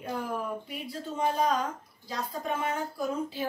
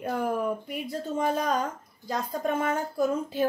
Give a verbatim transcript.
पीठ जर तुम्हाला जास्त प्रमाणात करून ठेव